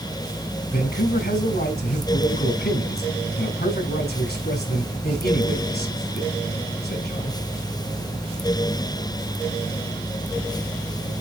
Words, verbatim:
Vancouver has the right to have political opinions and a perfect right to express them in any way they see fit, said John.